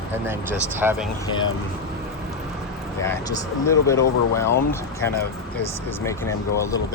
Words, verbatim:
And then just having him, yeah, just a little bit overwhelmed kind of is, is making him go a little bit